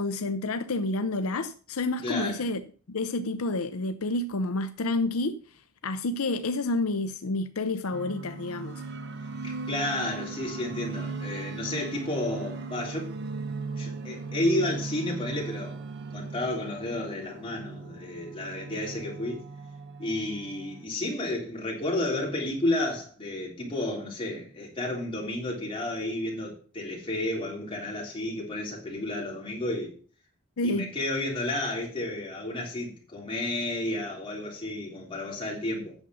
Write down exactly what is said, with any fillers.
concentrarte mirándolas. Soy más como de Claro. ese, de ese tipo de, de pelis como más tranqui. Así que esas son mis, mis pelis favoritas, digamos. Claro, sí, sí, entiendo. Eh, no sé, tipo, va, yo, yo he, he ido al cine, ponele, pero contado con los dedos de las manos, de la cantidad de veces que fui. Y, y sí, me recuerdo de ver películas de tipo, no sé, estar un domingo tirado ahí viendo Telefe o algún canal así que pone esas películas los domingos y, y me Sí. quedo viéndola, ¿viste? Alguna así comedia o algo así, como para pasar el tiempo.